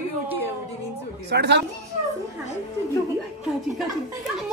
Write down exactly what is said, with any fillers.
साढ़े सात